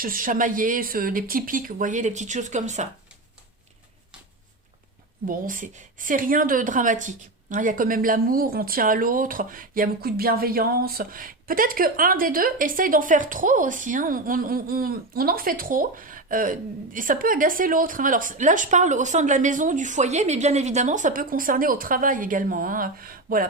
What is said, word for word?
se chamailler, se, les petits pics, vous voyez, les petites choses comme ça. Bon, c'est rien de dramatique. Hein, il y a quand même l'amour, on tient à l'autre, il y a beaucoup de bienveillance. Peut-être qu'un des deux essaye d'en faire trop aussi, hein, on, on, on, on en fait trop, euh, et ça peut agacer l'autre. Hein. Alors là, je parle au sein de la maison, du foyer, mais bien évidemment, ça peut concerner au travail également. Hein. Voilà,